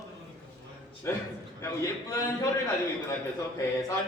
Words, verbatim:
네. 그냥 예쁜 혀를 가지고 있거나 계속 배에서